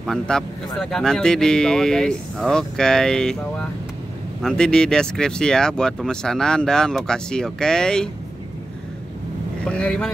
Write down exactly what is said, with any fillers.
Mantap. Nanti di oke. Okay. Nanti di deskripsi ya buat pemesanan dan lokasi, oke. Okay? Pengiriman